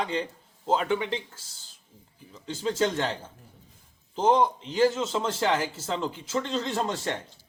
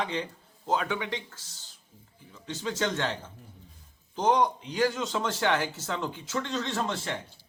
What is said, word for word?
आगे वो ऑटोमेटिक इसमें चल जाएगा। तो ये जो समस्या है किसानों की, छोटी छोटी समस्या है,